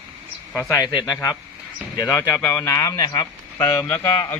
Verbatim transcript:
พอใส่เสร็จนะครับเดี๋ยวเราจะไปเอาน้ำเนี่ยครับเติมแล้วก็เอา